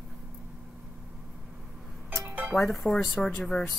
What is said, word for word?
Why the Four of Swords reversed?